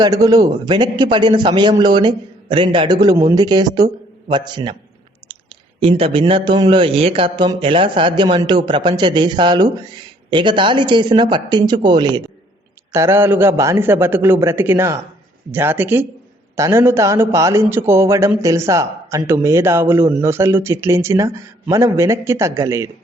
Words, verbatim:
అడుగులు వెనక్కి పడిన సమయంలోనే రెండు అడుగులు ముందుకేస్తూ వచ్చినాం. ఇంత భిన్నత్వంలో ఏకత్వం ఎలా సాధ్యమంటూ ప్రపంచ దేశాలు ఎగతాళి చేసినా పట్టించుకోలేదు. తరాలుగా బానిస బతుకులు బ్రతికిన జాతికి తనను తాను పాలించుకోవడం తెలుసా అంటూ మేధావులు నొసళ్ళు చిట్లించినా మనం వెనక్కి తగ్గలేదు.